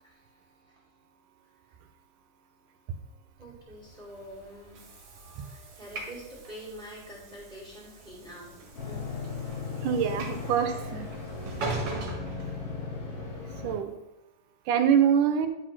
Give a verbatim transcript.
Okay, so therapist to pay my consultation fee now. Yeah, of course. So, can we move on?